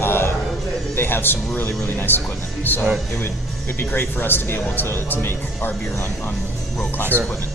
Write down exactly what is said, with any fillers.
uh, they have some really, really nice equipment. So right. it would it would be great for us to be able to, to make our beer on, on world-class sure. equipment.